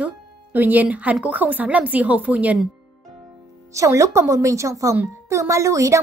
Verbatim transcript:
Tuy nhiên, hắn cũng không dám làm gì Hồ phu nhân. Trong lúc còn một mình trong phòng, Từ Ma lưu ý đang